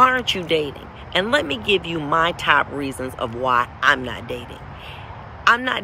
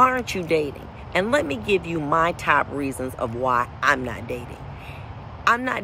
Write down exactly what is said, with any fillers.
Why aren't you dating? And let me give you my top reasons of why I'm not dating. I'm not